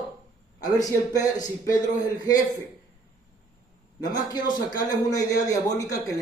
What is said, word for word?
a ver si, el Pe- si Pedro es el jefe. Nada más quiero sacarles una idea diabólica que